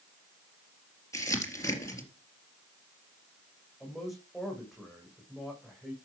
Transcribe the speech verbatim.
A most arbitrary, if not a hateful